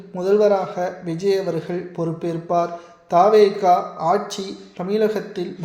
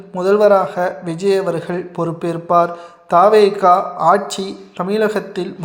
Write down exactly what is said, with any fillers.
முதல்வராக விஜய் அவர்கள் பொறுப்பேற்பார். த வே க ஆட்சி தமிழகத்தில்